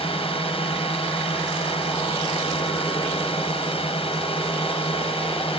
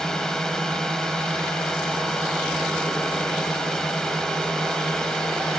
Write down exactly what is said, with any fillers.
(no speech)